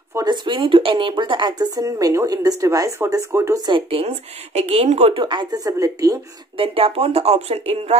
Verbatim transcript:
For this, we need to enable the accessibility menu in this device. For this, go to settings, again go to accessibility, then tap on the option Intra